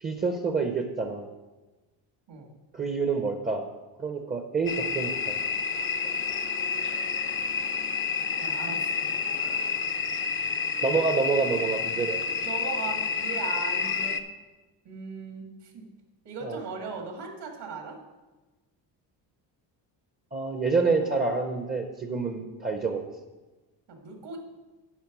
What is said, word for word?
비철수가 이겼잖아. 응. 그 이유는 뭘까? 그러니까 A 적으니까. 넘어가 넘어가 넘어가 문제를. 넘어가 이해 안 돼. 음 이거 좀 어. 어려워. 너 한자 잘 알아? 어, 예전에 잘 알았는데 지금은 다 잊어버렸어. 야, 물고기